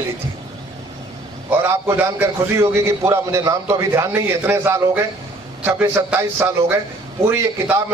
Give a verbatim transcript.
थी। और आपको जानकर खुशी होगी कि पूरा मुझे नाम तो अभी ध्यान नहीं है, इतने साल हो गए, छब्बीस सत्ताईस साल हो गए, पूरी एक किताब में